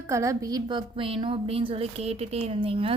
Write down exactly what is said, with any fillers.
Colour beat work வேணும் அப்படின்னு சொல்லி கேட்டுகிட்டே இருந்தீங்க.